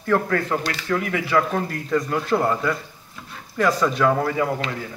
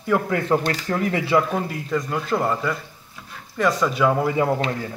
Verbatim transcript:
Io ho preso queste olive già condite, snocciolate, le assaggiamo, vediamo come viene.